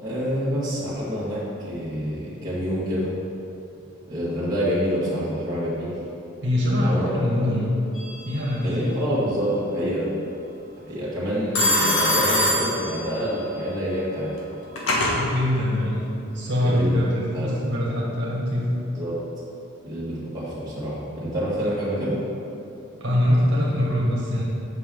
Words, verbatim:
آآ بس قعدنا هناك كام يوم كده. الغردقة جميلة بصراحة، بحرها جميل. هي شبه و القاهرة عمومًا، فيها فيها ال آه بالضبط، حقيقة. حقيقة كمان الغردقة مشكلة الغردقة الحياة الليلية بتاعتها. جدًا حقيقي، السهر جميلة وكده بتبقى في وسط فعلًا. البلد حتى لطيفة. بالضبط، بالليل بتبقى تحفة بصراحة. أنت رُحت هناك قبل كده؟ آه، أنا رُحت تلات مرات بس يعني.